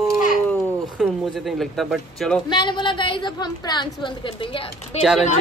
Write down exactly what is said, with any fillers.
मुझे नहीं लगता, बट चलो मैंने बोला गाइस अब हम प्रैंक्स बंद कर देंगे।